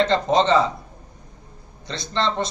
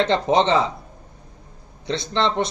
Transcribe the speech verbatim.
పోగా కృష్ణా